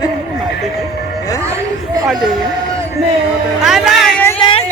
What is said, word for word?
Hadi. Ne? Hadi.